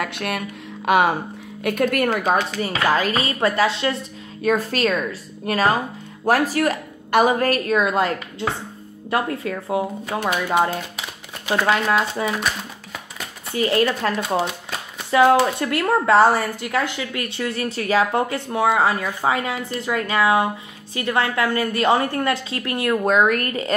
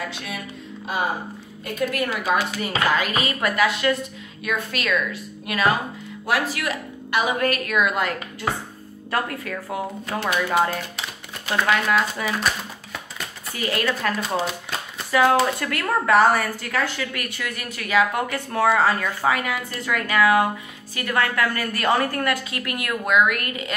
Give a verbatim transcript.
action. Um, it could be in regards to the anxiety, but that's just your fears, you know? Once you elevate your, like, just don't be fearful. Don't worry about it. So Divine Masculine, see, Eight of Pentacles. So to be more balanced, you guys should be choosing to, yeah, focus more on your finances right now. See, Divine Feminine, the only thing that's keeping you worried